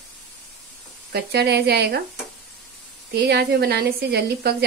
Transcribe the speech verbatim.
कच्चा रह जाएगा। तेज आंच में बनाने से जल्दी पक